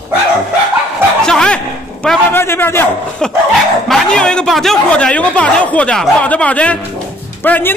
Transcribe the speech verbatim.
小孩，不要不要不要不要不要！妈，你有一个抱枕活着，有个抱枕活着，抱着抱枕，不是你。